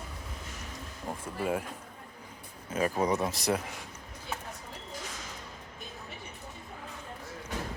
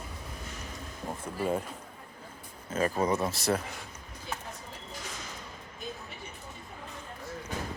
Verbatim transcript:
Ох ти, блядь. Як воно там все.